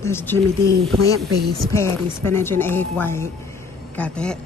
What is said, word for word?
This Jimmy Dean plant-based patty, spinach and egg white. Got that